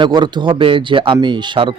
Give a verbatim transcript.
করতে হবে যে আমি স্বার্থ